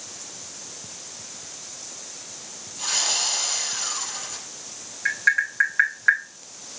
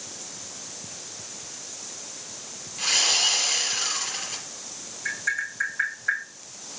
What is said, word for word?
(no speech)